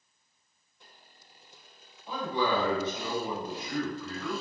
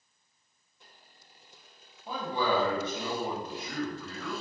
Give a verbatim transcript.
I'm glad it is no one but you, Peter.